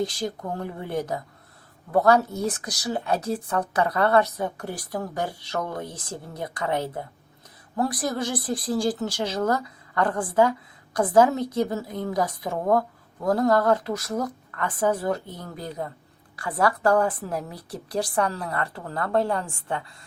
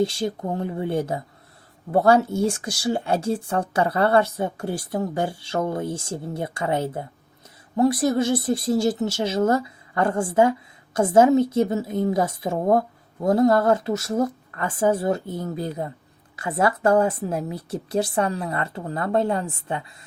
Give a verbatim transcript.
ерекше көңіл бөледі. Бұған ескішіл әдет-салттарға қарсы күрестің бір жолы есебінде қарайды. мың сегіз жүз сексен жетінші жылы Ырғызда қыздар мектебін ұйымдастыруы оның ағартушылық аса зор еңбегі. Қазақ даласында мектептер санының артуына байланысты